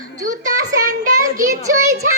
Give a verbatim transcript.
জুতা স্যান্ডেল কিছুই